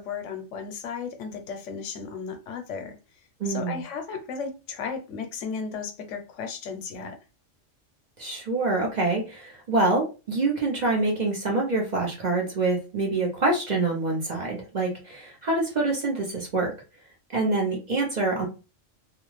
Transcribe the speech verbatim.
word on one side and the definition on the other. So I Mm. haven't really tried mixing in those bigger questions yet. Sure. Okay. Well, you can try making some of your flashcards with maybe a question on one side, like, how does photosynthesis work? And then the answer on